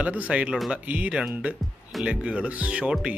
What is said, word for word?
വലത് സൈഡിലുള്ള ഈ രണ്ട് ലെഗുകൾ ഷോർട്ട്